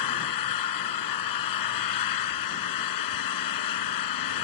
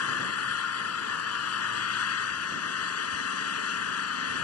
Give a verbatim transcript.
(no speech)